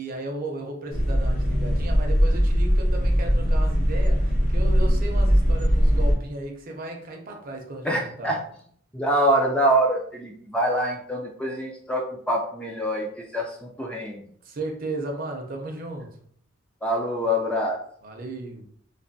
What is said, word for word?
E aí eu vou, eu vou precisar dar uma desligadinha, mas depois eu te ligo que eu também quero trocar umas ideias, que eu, eu sei umas histórias com uns golpinhos aí que você vai cair pra trás quando a gente voltar. Da hora, da hora, Felipe. Vai lá então, depois a gente troca um papo melhor aí, que esse assunto rende. Certeza, mano. Tamo junto. Falou, abraço. Valeu.